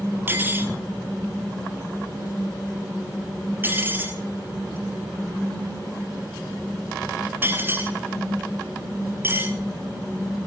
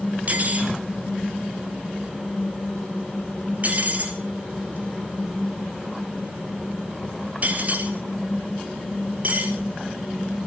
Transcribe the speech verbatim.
(no speech)